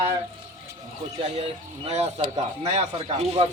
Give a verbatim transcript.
खुश है ये नया सरकार नया सरकार